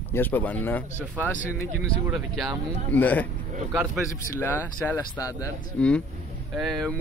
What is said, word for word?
Γεια σου Παπανίνα. Σε φάση η νίκη είναι σίγουρα δικιά μου. Ναι. Το καρτ παίζει ψηλά, σε άλλα standards. Mm. Ε,